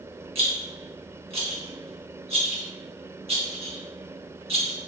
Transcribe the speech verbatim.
(no speech)